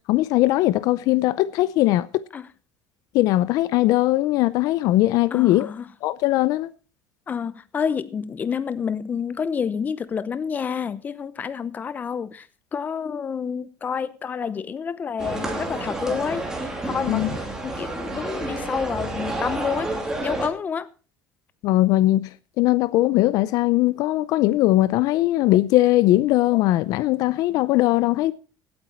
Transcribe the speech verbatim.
Không biết sao với đó giờ tao coi phim tao ít thấy khi nào ít À, khi nào mà tao thấy idol nha, tao thấy hầu như ai ờ, cũng diễn một trở lên đó. ờ, ơi Việt, Việt Nam mình mình có nhiều diễn viên thực lực lắm nha, chứ không phải là không có đâu. Có coi coi là diễn rất là rất là thật luôn ấy, coi mà kiểu đúng đi sâu vào tâm luôn ấy, dấu ấn luôn á. Rồi và nhìn- cho nên tao cũng không hiểu tại sao có có những người mà tao thấy bị chê diễn đơ mà bản thân tao thấy đâu có đơ đâu, thấy